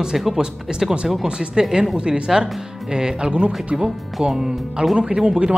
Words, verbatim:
Consejo, pues este consejo consiste en utilizar eh, algún objetivo con algún objetivo un poquito más